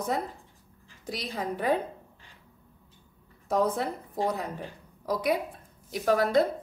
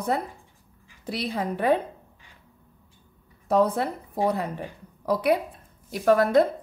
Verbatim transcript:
thousand three hundred, one thousand four hundred. Okay, இப்போ வந்து